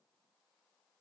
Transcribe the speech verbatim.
(no speech)